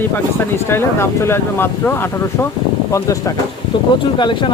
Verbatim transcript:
এই পাকিস্তানি স্টাইলের দাম চলে আসবে মাত্র আঠারোশো পঞ্চাশ টাকা। তো প্রচুর কালেকশন